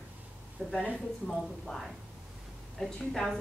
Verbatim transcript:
the benefits multiply. A two thousand